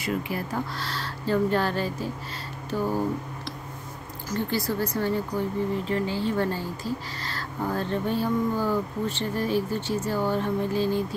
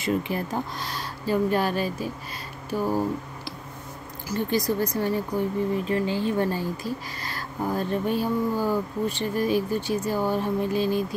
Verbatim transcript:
शुरू किया था जब हम जा रहे थे। तो क्योंकि सुबह से मैंने कोई भी वीडियो नहीं बनाई थी और वही हम पूछ रहे थे, एक दो चीज़ें और हमें लेनी थी।